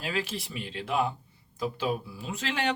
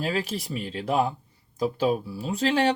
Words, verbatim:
В якійсь мірі, так. Да. Тобто, ну, звільнення